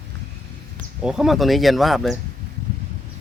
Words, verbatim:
โอ้เข้ามาตรงนี้เย็นวาบเลย